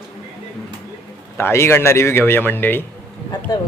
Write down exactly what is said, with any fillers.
तर आईकडनं रिव्ह्यू घेऊया मंडळी. आता